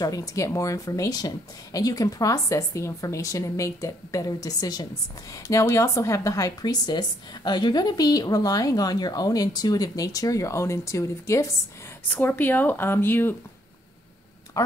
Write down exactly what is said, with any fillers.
starting to get more information, and you can process the information and make that better decisions. Now we also have the High Priestess. Uh, you're going to be relying on your own intuitive nature, your own intuitive gifts. Scorpio, um, you